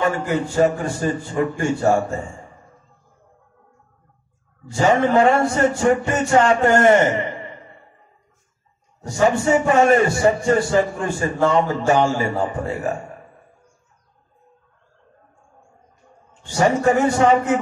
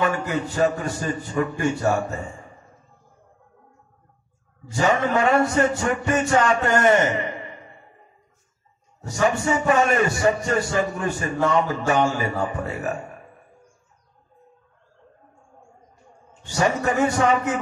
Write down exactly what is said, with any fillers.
के चक्र से छुट्टी चाहते हैं, जन्म मरण से छुट्टी चाहते हैं, सबसे पहले सच्चे सदगुरु से नाम दान लेना पड़ेगा। संत कबीर साहब की